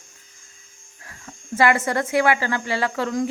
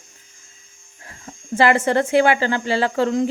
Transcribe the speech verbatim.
जाडसरच हे वाटण आपल्याला करून